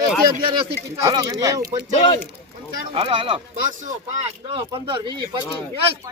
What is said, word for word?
અગિયાર થી પચાસી નેવું પંચાણું પંચાણું પાંચસો પાંચ દસ પંદર વીસ પચીસ